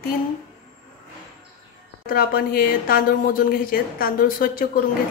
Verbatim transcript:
तीन तर आपण हे तांदूळ मोजून घ्यायचे. तांदूळ स्वच्छ करून घ्यायचे.